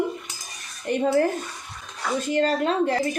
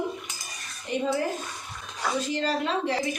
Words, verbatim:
এইভাবে বসিয়ে রাখলাম। গ্যাস